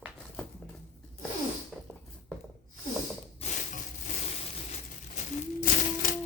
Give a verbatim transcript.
(no speech)